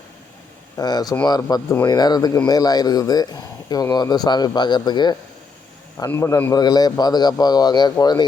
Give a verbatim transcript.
சுமார் பத்து மணி நேரத்துக்கு மேலாயிருக்குது இவங்க வந்து சாமி பார்க்குறதுக்கு. அன்பு நண்பர்களே, பாதுகாப்பாக வாங்க. குழந்தைங்க